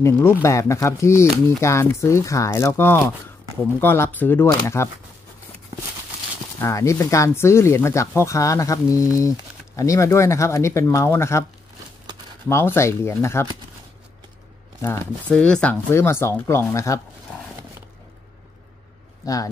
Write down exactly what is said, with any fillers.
หนึ่งรูปแบบนะครับที่มีการซื้อขายแล้วก็ผมก็รับซื้อด้วยนะครับอ่านี่เป็นการซื้อเหรียญมาจากพ่อค้านะครับมีอันนี้มาด้วยนะครับอันนี้เป็นเมาส์นะครับเมาส์ใส่เหรียญนะครับอ่าซื้อสั่งซื้อมาสองกล่องนะครับอ่า